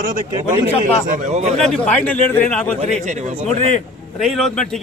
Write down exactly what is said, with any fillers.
ಬಾಯಿನಲ್ಲಿ ಹೇಳಿದ್ರೆ ಏನಾಗೋದ್ರಿ ನೋಡ್ರಿ ರೈಲ್ ಹೋದ್ಮೇಲೆ